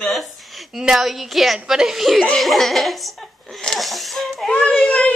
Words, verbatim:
this? No, you can't, but if you do this...